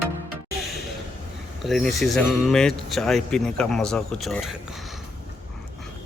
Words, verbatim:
Rainy season में चाय पीने का मज़ा कुछ और है।